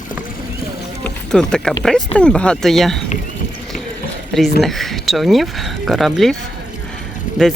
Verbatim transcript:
Тут така пристань, багато є різних човнів, кораблів. Десь